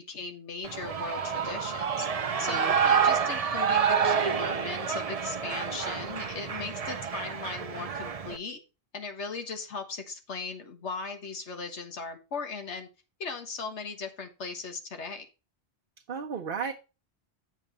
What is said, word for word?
became major world traditions. So, by just including the key moments of expansion, it makes the timeline more complete. And it really just helps explain why these religions are important and, you know, in so many different places today. Oh, right.